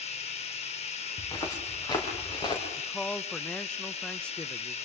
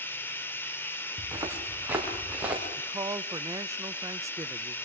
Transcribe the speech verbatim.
A call for National Thanksgiving is